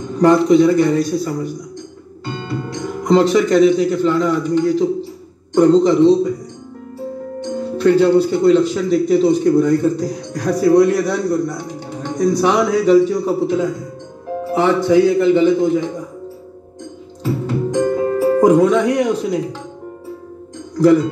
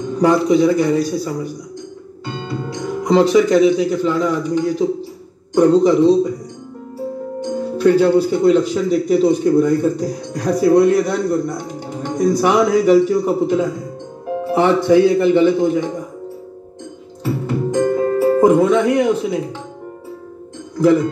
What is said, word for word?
बात को ज़रा गहराई से समझना। हम अक्सर कह देते हैं कि फलाना आदमी ये तो प्रभु का रूप है, फिर जब उसके कोई लक्षण दिखते तो उसकी बुराई करते हैं। यहाँ से बोलिए धन गुरु नानक। इंसान है, गलतियों का पुतला है, आज सही है कल गलत हो जाएगा, और होना ही है उसने गलत।